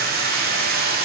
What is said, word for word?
(no speech)